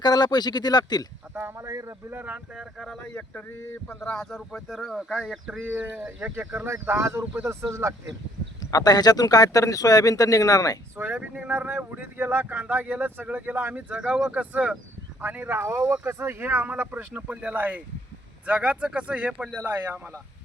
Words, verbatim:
करायला पैसे किती लागतील? आता आम्हाला हे रब्बीला रान तयार करायला हेक्टरी पंधरा हजार रुपये तर काय हेक्टरी एक एकरला एक दहा हजार रुपये तर सहज लागतील. आता ह्याच्यातून काय तर सोयाबीन तर निघणार नाही? सोयाबीन निघणार नाही, उडीद गेला, कांदा गेला, सगळं गेलं. आम्ही जगावं कसं आणि राहावं कसं हे आम्हाला प्रश्न पडलेला आहे. जगाचं कसं हे पडलेलं आहे आम्हाला.